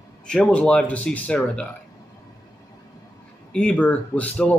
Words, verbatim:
Jim was alive to see Sarah die. Eber was still